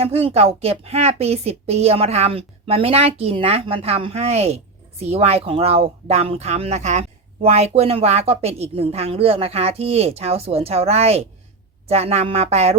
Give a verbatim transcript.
น้ำผึ้งเก่าเก็บห้าปีสิบปีเอามาทำมันไม่น่ากินนะมันทำให้สีไวน์ของเราดำค้ำนะคะไวน์กล้วยน้ำว้าก็เป็นอีกหนึ่งทางเลือกนะคะที่ชาวสวนชาวไร่จะนำมาแปรรูป